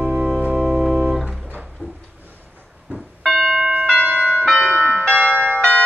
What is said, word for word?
(no speech)